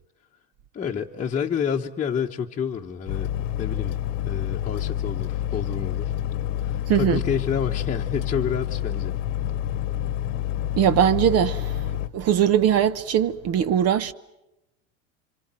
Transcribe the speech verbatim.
Öyle. Özellikle de yazlık bir yerde de çok iyi olurdu. Hani ne bileyim e, Alaçatı olur, Bodrum olur. Takıl keyfine bak yani. Çok rahat iş bence. Ya bence de huzurlu bir hayat için bir uğraş